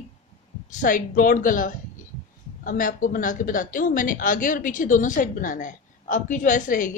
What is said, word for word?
Side broad गला है ये। अब मैं आपको बना के बताती हूँ। मैंने आगे और पीछे दोनों साइड बनाना है, आपकी चॉइस रहेगी।